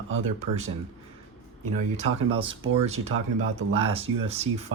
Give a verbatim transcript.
other person. You know, you're talking about sports, you're talking about the last U F C fight.